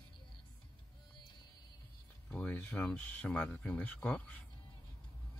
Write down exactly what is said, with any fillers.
Depois vamos chamar os primeiros corros.